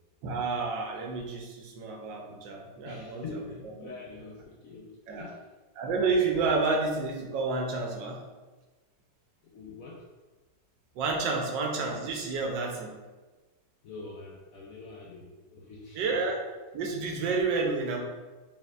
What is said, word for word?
Ah, let me just you small about Abuja. Me, I've gone to Abuja before. Okay, okay, Yeah. okay. I don't know if you know about this thing you call one chance, ba? What? One chance, one chance. Did you hear of that thing? No, I've, I've never heard of, of it. Yeah. We used to do it very well in Abuja.